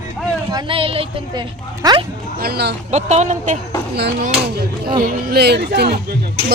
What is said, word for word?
ಅಣ್ಣ ಎಲ್ಲೈತಂತೆ? ಅಣ್ಣ ಬರ್ತಾವನಂತೆ. ನಾನು ಇಲ್ಲೇ ಇರ್ತೀನಿ.